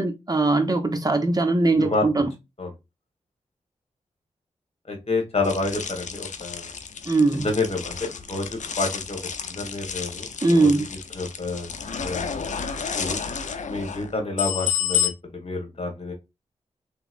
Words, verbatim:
ఆహ్, అంటే ఒకటి సాధించానని నేను జెప్పుకుంటాను. మార్పొచ్చింది. అవును. అయితే చాలా బాగా చెప్పారండి. ఒక హ్మ్. చిన్న నిర్ణయం అంటే రోజుకి పాటించే ఒక చిన్న నిర్ణయము హ్మ్. రోజుకి తీసుకునే ఒక ఆహ్, ఇది మీ జీవితాన్ని ఎలా మార్చిందో లేకపోతే మీరు దాన్ని